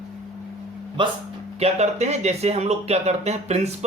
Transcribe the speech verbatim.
बस क्या करते हैं, जैसे हम लोग क्या करते हैं, प्रिंसिपल